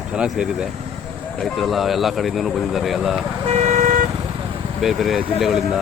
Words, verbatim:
ಚೆನ್ನಾಗಿ ಸೇರಿದೆ. ರೈತರೆಲ್ಲ ಎಲ್ಲ ಕಡೆಯಿಂದನೂ ಬಂದಿದ್ದಾರೆ, ಎಲ್ಲ ಬೇರೆ ಬೇರೆ ಜಿಲ್ಲೆಗಳಿಂದ